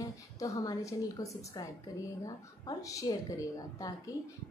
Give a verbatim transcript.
तो हमारे चैनल को सब्सक्राइब करिएगा और शेयर करिएगा ताकि